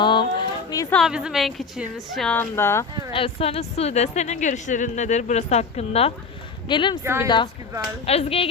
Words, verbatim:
Nisa bizim en küçüğümüz şu anda. Evet. Evet, sonra Sude. Senin görüşlerin nedir burası hakkında? Gelir misin gayet bir daha? Güzel. Özge'ye